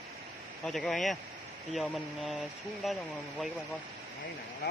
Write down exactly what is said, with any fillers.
Thôi chào các bạn nha. Bây giờ mình xuống đó rồi mình quay các bạn coi. Đấy, nặng đó.